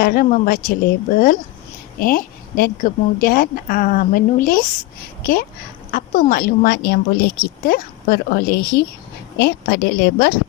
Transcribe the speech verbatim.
Cara membaca label eh dan kemudian uh, menulis okey apa maklumat yang boleh kita perolehi eh pada label